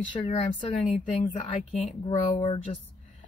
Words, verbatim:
sugar, I'm still going to need things that I can't grow or just